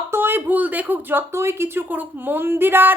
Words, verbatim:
যতই ভুল দেখুক, যতই কিছু করুক, মন্দিরার